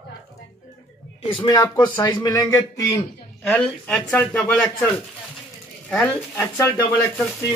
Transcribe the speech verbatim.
इसमें आपको साइज मिलेंगे तीन, L XL double XL, L XL double XL तीन